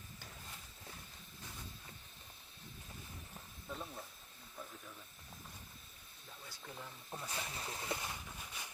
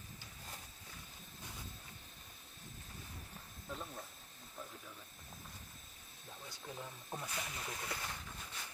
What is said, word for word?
Dalam nggak? Nampak ke jalan. Dah wes kelam kemasan aku.